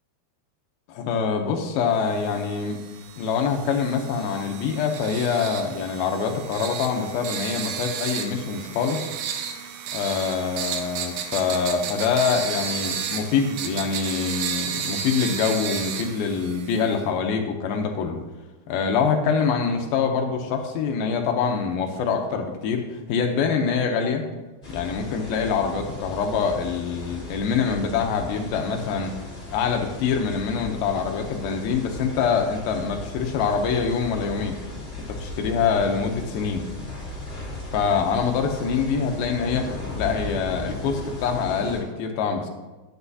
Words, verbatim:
أه بص آه، يعني لو انا هتكلم مثلا عن البيئه فهي يعني العربيات الكهرباء طبعا بسبب ان هي ما فيهاش اي ايميشنز خالص. أه ف- فده يعني مفيد يعني مفيد للجو ومفيد للبيئه اللي حواليك والكلام ده كله. أه لو هتكلم عن المستوى برضو الشخصي ان هي طبعا موفره اكتر بكتير، هي تبان ان هي غاليه. يعني ممكن تلاقي العربيات الكهرباء ال- المينيمم بتاعها بيبدأ مثلا اعلى بكتير من المينيمم بتاع العربيات البنزين، بس انت انت ما بتشتريش العربيه يوم ولا يومين، انت بتشتريها لمده سنين. فعلى مدار السنين دي هتلاقي ان هي لا هي الكوست بتاعها اقل بكتير طبعا، بس